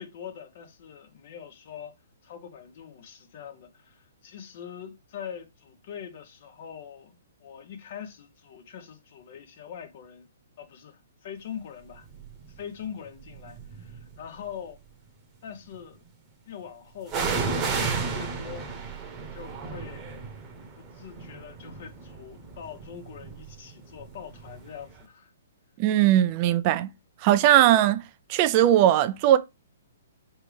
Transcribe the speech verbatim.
多的，但是没有说超过百分之五十这样的。其实，在组队的时候，我一开始组确实组了一些外国人，而、哦、不是非中国人吧，非中国人进来，然后，但是越往后，就会自觉的就会组到中国人一起做抱团这样子。嗯，明白。好像确实我做